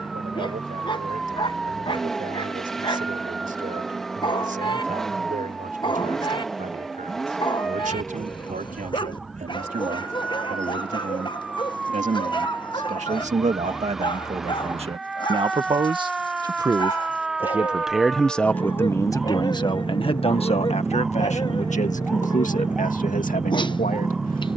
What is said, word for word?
level finder that is considerably slower, but at the same time very much interesting in what occurs. Lloyd Shilton, Clark Kent, and Mister Locke had awaited to him as a man, specially singled out by them for their friendship, now proposed to prove that he had prepared himself with the means of doing so, and had done so after a fashion which is conclusive as to his having acquired